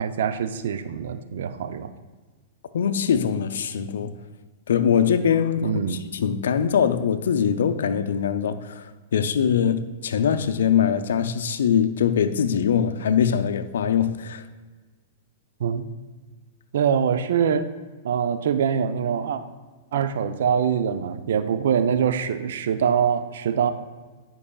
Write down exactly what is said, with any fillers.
开加湿器什么的特别好用。空气中的湿度，对，我这边空气挺干燥的，我自己都感觉挺干燥，也是前段时间买了加湿器，就给自己用了，还没想着给花用。嗯，对，我是呃这边有那种二二手交易的嘛，也不贵，那就十十刀十刀